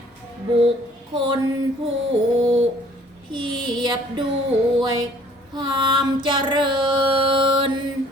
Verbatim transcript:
บุคคลผู้เพียบด้วยความเจริญ